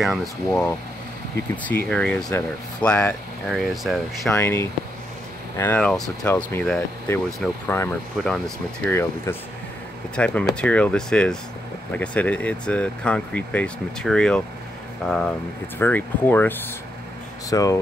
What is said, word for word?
On this wall you can see areas that are flat, areas that are shiny, and that also tells me that there was no primer put on this material, because the type of material this is, like I said, it, it's a concrete based material. Um, it's very porous, so